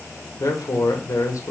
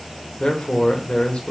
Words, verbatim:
Therefore there is